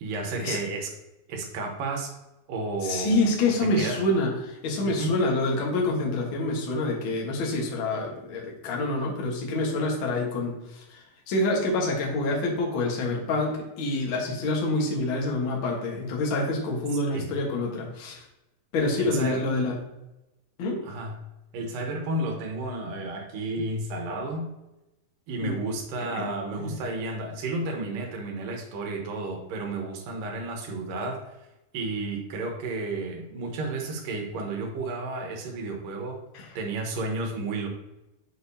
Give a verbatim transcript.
Ya sea Es, que es escapas sí, es o, que o eso te me queda. suena, eso me Ujú. suena, lo del campo de concentración me suena de que, no sé si eso era eh, canon o no, pero sí que me suena estar ahí con... Sí, ¿sabes qué pasa? Que jugué hace poco el Cyberpunk y las historias son muy similares en alguna parte, entonces a veces confundo una Sí. historia con otra. Pero sí, El, lo de la... cy- Lo de la... ¿Mm? ajá. El Cyberpunk lo tengo eh, aquí instalado y me Mm. gusta, me gusta ahí andar. Sí lo terminé, terminé la historia y todo, pero me gusta andar en la ciudad y creo que muchas veces que cuando yo jugaba ese videojuego tenía sueños muy